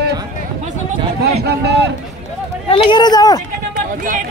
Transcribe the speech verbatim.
first number